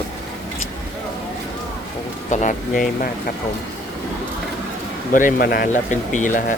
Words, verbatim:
ตลาดใหญ่มากครับผมไม่ได้มานานแล้วเป็นปีแล้วฮะ